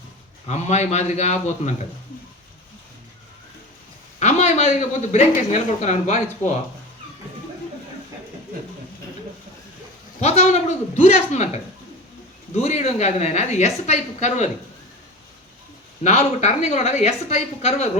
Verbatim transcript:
అమ్మాయి మాదిరిగా పోతుందంట. అమ్మాయి మాదిరిగా పోతే బ్రేక్ వేసి నిలబడుకున్నాను బానిచ్చిపో. పోతా ఉన్నప్పుడు దూరేస్తుందంట. దూరేయడం కాదు నాయన, అది ఎస్ టైప్ కర్వ్. అది నాలుగు టర్నింగ్లు ఉన్నది ఎస్ టైప్ కర్వ్.